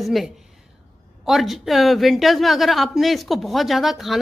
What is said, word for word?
में। और विंटर्स में अगर आपने इसको बहुत ज़्यादा खाना